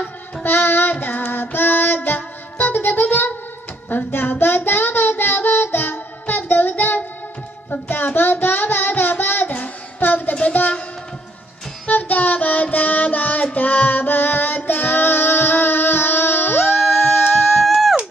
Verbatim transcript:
bada bada bada bada bada bada bada bada bada bada bada bada bada bada bada bada bada bada bada bada.